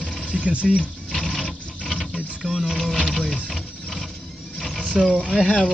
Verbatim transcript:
You can see it's going all over the place. So I have